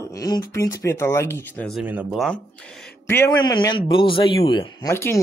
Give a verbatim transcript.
Ну, в принципе, это логичная замена была. Первый момент был за Юри. Маккенни